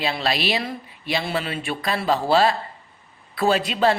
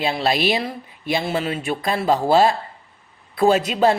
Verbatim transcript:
yang lain yang menunjukkan bahwa kewajiban